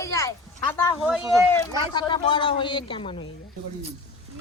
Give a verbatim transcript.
যায় সাদা হয়ে মাথাটা বড় হয়ে কেমন হয়ে যায়।